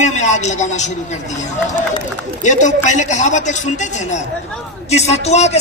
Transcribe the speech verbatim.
में आग लगाना शुरू कर दिया। ये तो पहले कहावत एक सुनते थे ना कि सतुआ के